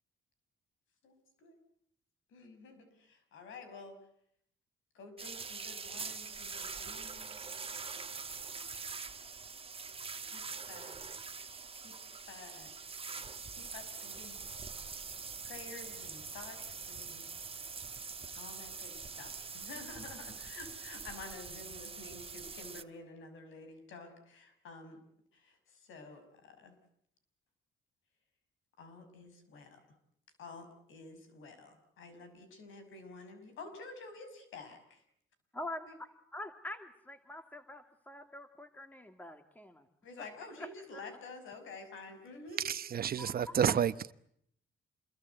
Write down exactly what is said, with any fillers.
All right, well, go drink some good water and some good Keep that, keep that, keep up the prayers and thoughts and all that good stuff. I'm on a Zoom listening to Kimberly and another lady talk. Um, so, uh, all is well. All is well. I love each and every one of you. Oh, JoJo is back. Oh, I, I, I can sneak myself out the side door quicker than anybody, can I? He's like, oh, she just left us. Okay, fine. Mm-hmm. Yeah, she just left us like